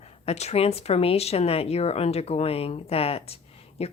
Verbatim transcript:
a transformation that you're undergoing, that you're